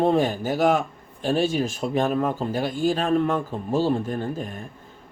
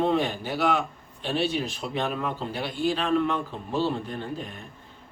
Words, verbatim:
몸에 내가 에너지를 소비하는 만큼 내가 일하는 만큼 먹으면 되는데